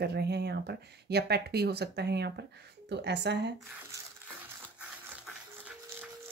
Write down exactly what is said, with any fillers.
कर रहे हैं यहाँ पर, या पेट भी हो सकता है यहाँ पर, तो ऐसा है।